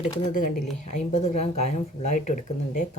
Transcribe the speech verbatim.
എടുക്കുന്നത് കണ്ടില്ലേ, അമ്പത് ഗ്രാം കായം ഫുള്ളായിട്ട് എടുക്കുന്നുണ്ട്.